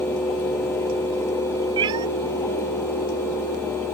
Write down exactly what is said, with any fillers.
(no speech)